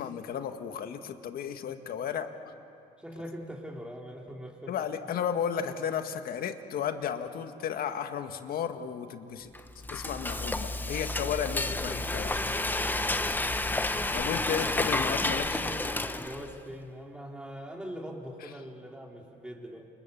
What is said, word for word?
عم كلام اخوه، خليك في الطبيعي شويه كوارع. شكلك انت خبره يا عم، ناخد من الخبره. يبقى عليك، انا بقى بقول لك هتلاقي نفسك عرقت وهدي على طول ترقع احلى مسمار وتتبسط. اسمع من اخوه، هي الكوارع اللي جواز فين؟ انا انا اللي بطبخ، انا اللي بعمل في البيت دلوقتي.